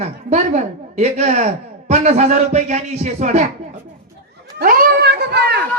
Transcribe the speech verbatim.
बर बर एक पन्नास हजार रुपये घ्या आणि सोडा.